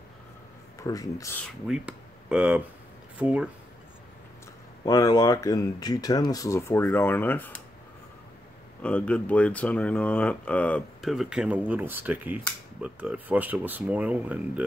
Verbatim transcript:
Persian sweep uh, Fuller. Liner lock in G ten. This is a forty dollar knife. Uh, good blade centering on it. Uh, pivot came a little sticky, but I flushed it with some oil and uh,